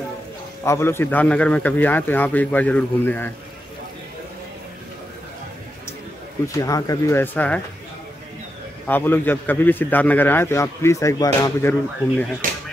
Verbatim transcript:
आप लोग सिद्धार्थनगर में कभी आएँ तो यहाँ पे एक बार ज़रूर घूमने आएँ। कुछ यहाँ का भी वैसा है। आप लोग जब कभी भी सिद्धार्थनगर आएँ तो आप प्लीज़ एक बार यहाँ पे ज़रूर घूमने आएँ।